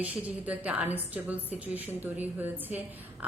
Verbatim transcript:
দেশে যেহেতু একটা আনস্টেবল সিচুয়েশন তৈরি হয়েছে,